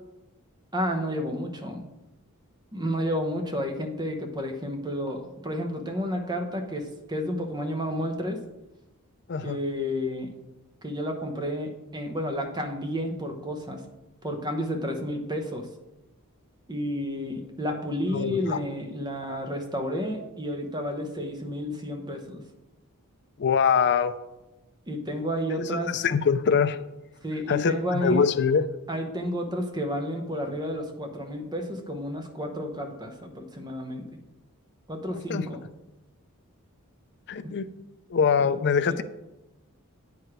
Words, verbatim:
Ah, no llevo mucho. No llevo mucho. Hay gente que, por ejemplo, por ejemplo, tengo una carta que es, que es de un Pokémon llamado Moltres, Ajá. que, que yo la compré, en- bueno, la cambié por cosas, por cambios de tres mil pesos. Y la pulí, le- la restauré y ahorita vale seis mil cien pesos. Wow. Y tengo ahí Eso otras, es encontrar, sí, y hacer tengo un negocio, ahí, ¿eh? ahí tengo otras que valen por arriba de los cuatro mil pesos, como unas cuatro cartas aproximadamente. Cuatro o cinco. Wow, me dejaste Sí.